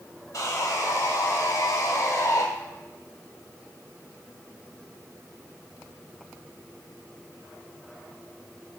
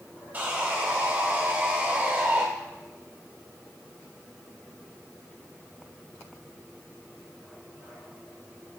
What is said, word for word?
(no speech)